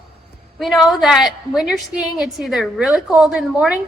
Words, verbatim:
We know that when you're skiing, it's either really cold in the morning